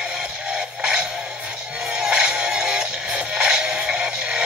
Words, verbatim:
(no speech)